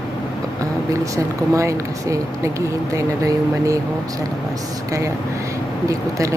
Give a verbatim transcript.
uh, bilisan kumain kasi naghihintay na daw yung maneho sa labas. Kaya hindi ko talaga